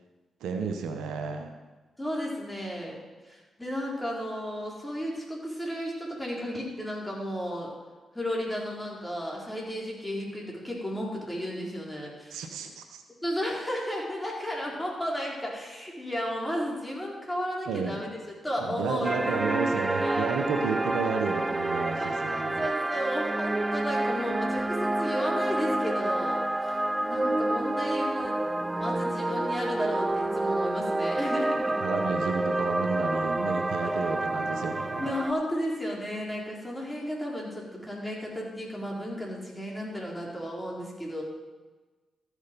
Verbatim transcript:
ダメですよね。そうですね。で、なんかあの、そういう遅刻する人とかに限ってなんかもう、フロリダのなんか最低時給低いとか結構文句とか言うんですよね。そうだだからもうなんか、いやもうまず自分変わらなきゃダメでしょとは思う。や、や、やりますよね。やること言ってからやれよっていう話ですよね。そうそう、本当なんかもう直接言わないですけど、なんか問題はまず自分にあるだろうっていつも思いますね。鏡を自分の心になり、ね、手当てよって感じですよね。いや、本当ですよね。なんかその辺が多分ちょっと考え方っていうか、まあ文化の違いなんだろうなとは思うんですけど、